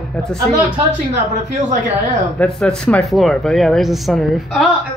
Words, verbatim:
That's a seat. I'm not touching that, but it feels like I am. That's that's my floor, but yeah, there's a sunroof. Uh,